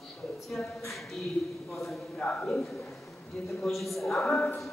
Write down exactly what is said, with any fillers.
i Božan Pravnik je također sa nama.